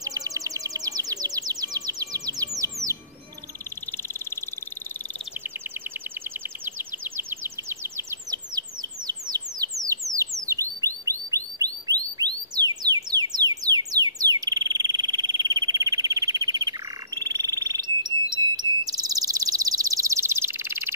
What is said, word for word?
(no speech)